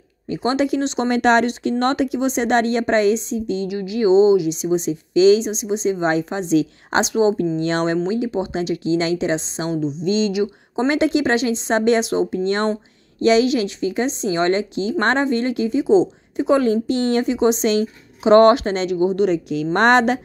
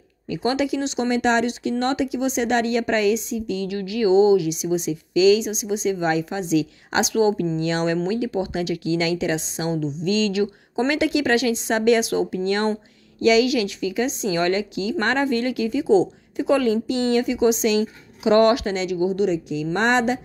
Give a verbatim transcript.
Me conta aqui nos comentários que nota que você daria para esse vídeo de hoje, se você fez ou se você vai fazer. A sua opinião é muito importante aqui na interação do vídeo. Comenta aqui pra gente saber a sua opinião. E aí, gente, fica assim, olha que maravilha que ficou. Ficou limpinha, ficou sem crosta, né, de gordura queimada.